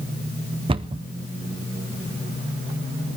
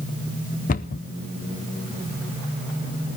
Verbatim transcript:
(no speech)